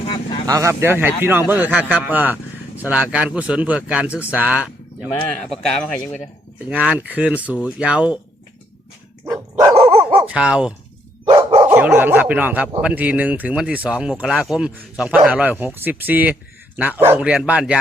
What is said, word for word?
เอาครับเดี๋ยวให้พี่น้องเบิ่งครับครับอ่าสลากการกุศลเพื่อการศึกษาอย่ามาเอาปากกามาใครยังไงนะงานคืนสู่เยาว์ชาวเขียวเหลืองครับพี่น้องครับวันที่หนึ่งถึงวันที่สองมกราคมสองพันห้าร้อยหกสิบสี่ณโรงเรียนบ้านยา